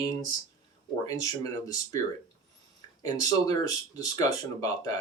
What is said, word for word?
means or instrument of the Spirit. And so there's discussion about that.